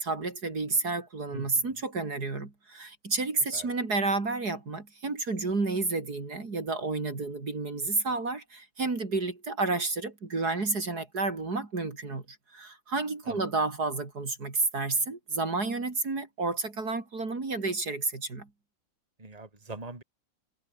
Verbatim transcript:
tablet ve bilgisayar Hı kullanılmasını hı. çok öneriyorum. İçerik Süper. seçimini beraber yapmak hem çocuğun ne izlediğini ya da oynadığını bilmenizi sağlar hem de birlikte araştırıp güvenli seçenekler bulmak mümkün olur. Hangi konuda Tamam. daha fazla konuşmak istersin? Zaman yönetimi, ortak alan kullanımı ya da içerik seçimi? Ya, zaman